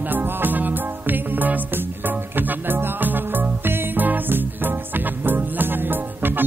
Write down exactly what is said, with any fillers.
the park, things like in the dark, things like the moonlight.